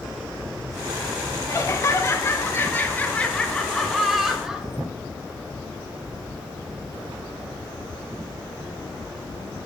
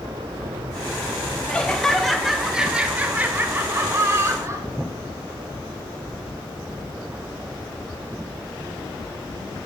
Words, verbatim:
(no speech)